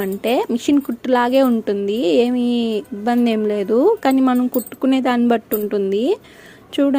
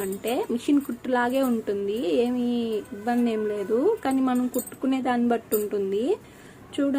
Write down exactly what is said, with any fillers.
అంటే మిషన్ కుట్టులాగే ఉంటుంది, ఏమీ ఇబ్బంది ఏం లేదు, కానీ మనం కుట్టుకునే దాన్ని బట్టి ఉంటుంది చూడండి.